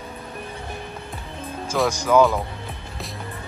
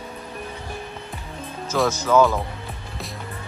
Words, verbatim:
这十二楼。